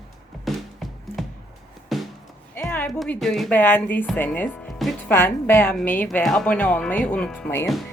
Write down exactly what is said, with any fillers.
Eğer bu videoyu beğendiyseniz lütfen beğenmeyi ve abone olmayı unutmayın.